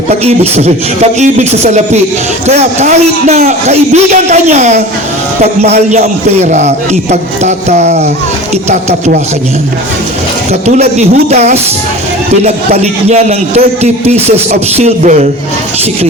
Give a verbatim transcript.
Pag-ibig sa, pag-ibig sa salapi. Kaya kahit na kaibigan ka niya, pag mahal niya ang pera, ipagtata, itatatwa ka niyan. Katulad ni Judas, pinagpalit niya ng thirty pieces of silver si Kristo.